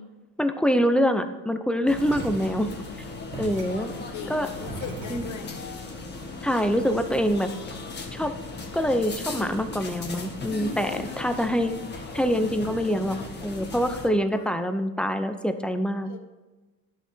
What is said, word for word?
มันคุยรู้เรื่องอ่ะมันคุยรู้เรื่องมากกว่าแมวเออก็จริงด้วยใช่รู้สึกว่าตัวเองแบบชอบก็เลยชอบหมามากกว่าแมวมั้งอืมแต่ถ้าจะให้ให้เลี้ยงจริงก็ไม่เลี้ยงหรอกเออเพราะว่าเคยเลี้ยงกระต่ายแล้วมันตายแล้วเสียใจมาก